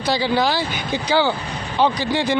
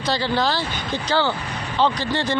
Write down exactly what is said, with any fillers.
पता करना है कि कब और कितने दिन